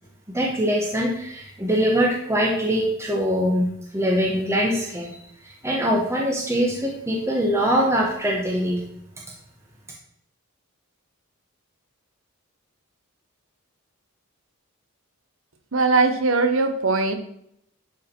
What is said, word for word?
That lesson delivered quietly through living landscape and often stays with people long after they leave. Well, I hear your point,